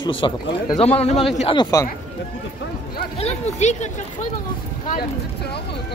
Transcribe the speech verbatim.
Flusswasser. Der Sommer hat noch nicht mal richtig angefangen. Ja, gute Frage. Ja, das Musik und ich hab voll mal auf Radio.